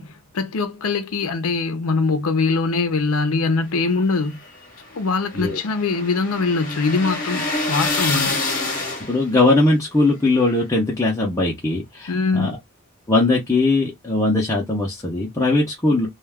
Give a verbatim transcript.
ప్రతి ఒక్కళ్ళకి అంటే మనం ఒక వేలోనే వెళ్ళాలి అన్నట్టు ఏముండదు. వాళ్ళకి నచ్చిన వి విధంగా వెళ్ళొచ్చు. ఇది మాత్రం వాస్తవం అండి. ఇప్పుడు గవర్నమెంట్ స్కూల్ పిల్లోడు టెన్త్ క్లాస్ అబ్బాయికి హ్మ్. ఆహ్, వందకి వంద శాతం వస్తది. Private school